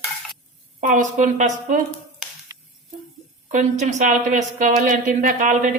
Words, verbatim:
పావు స్పూన్ పసుపు, కొంచెం సాల్ట్ వేసుకోవాలి. అంటే ఇందాక ఆల్రెడీ